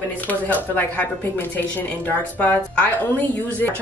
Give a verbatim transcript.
and it's supposed to help for like hyperpigmentation and dark spots. I only use it